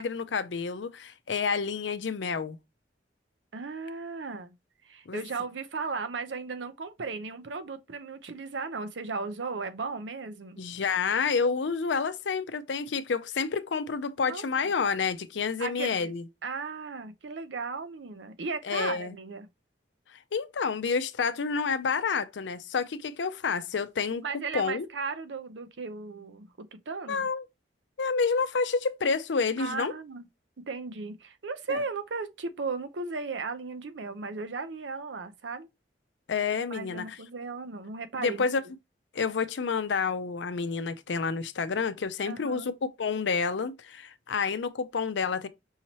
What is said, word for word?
no cabelo é a linha de mel. Ah, eu já Você ouvi falar, mas ainda não comprei nenhum produto para me utilizar, não. Você já usou? É bom mesmo? já, eu uso ela sempre, eu tenho aqui, porque eu sempre compro do pote Nossa, maior, né, de quinhentos aquele. mililitros. Ah, que legal, menina. E é caro, É, amiga? então, bioextratos não é barato, né? Só que o que que eu faço? Eu tenho um Mas ele é mais cupom, caro do, do que o, o tutano? é a mesma faixa de preço, eles Ah, não. entendi. Não sei, É, eu nunca, tipo, eu nunca usei a linha de mel, mas eu já vi ela lá, sabe? é, Mas eu menina. nunca usei ela, não. Não reparei no Depois eu, preço. eu vou te mandar o- a menina que tem lá no Instagram, que eu sempre uso Aham. o cupom dela. Aí no cupom dela tem